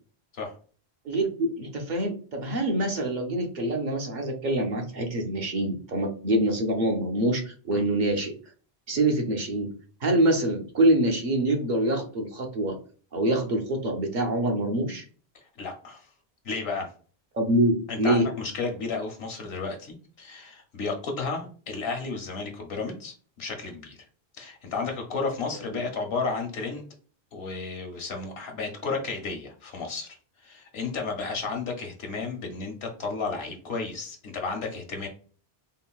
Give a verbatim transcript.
صح. غير انت فاهم. طب هل مثلا لو جينا اتكلمنا مثلا، عايز اتكلم معاك في حته الناشئين، طب جبنا سيد عمر مرموش وانه ناشئ سنه الناشئين، هل مثلا كل الناشئين يقدروا ياخدوا الخطوه او ياخدوا الخطأ بتاع عمر مرموش؟ لا. ليه بقى؟ طب ليه؟ انت عندك ليه؟ مشكله كبيره قوي في مصر دلوقتي، بيقودها الاهلي والزمالك وبيراميدز بشكل كبير. انت عندك الكرة في مصر بقت عبارة عن ترند، و- وسموها بقت كرة كيدية في مصر. انت ما بقاش عندك اهتمام بان انت تطلع لعيب كويس، انت بقى عندك اهتمام